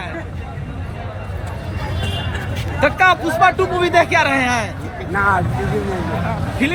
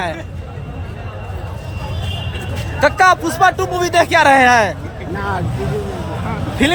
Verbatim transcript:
कक्का Pushpa two movie देख क्या रहे हैं ना?